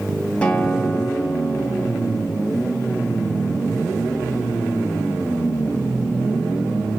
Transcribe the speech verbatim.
(no speech)